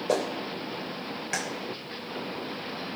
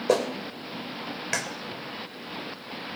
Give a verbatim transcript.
(no speech)